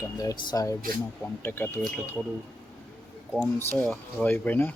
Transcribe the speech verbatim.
કંદાજ સાહેબનો કોન્ટેક હતો એટલે થોડું કોમ છે હવાઈભાઈના